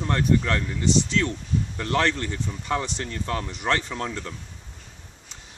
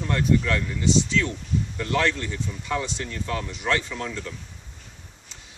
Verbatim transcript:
them out of the ground and to steal the livelihood from Palestinian farmers right from under them.